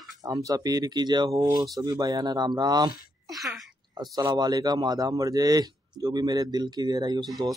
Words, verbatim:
आमचा पीर की जय हो। सभी भाइयाना राम राम, अस्सलाम वालेकुम, आदाब वर्जे। जो भी मेरे दिल की गहराइयों से दोस्त